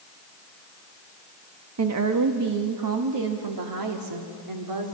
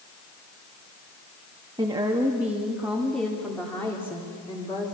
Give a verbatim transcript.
an early bee homed in from the hyacinth and buzzed